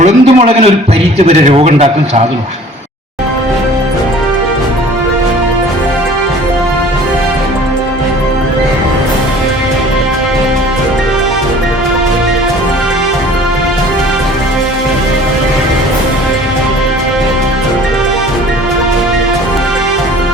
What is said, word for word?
ഉഴുന്നുമുളകിന് ഒരു പരിധി വരെ രോഗം ഉണ്ടാക്കുന്ന സാധനമാണ്.